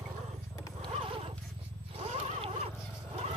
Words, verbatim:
(no speech)